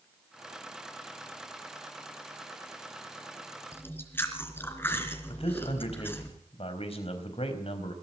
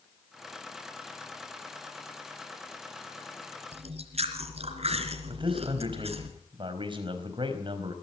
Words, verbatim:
This undertaking, by reason of the great number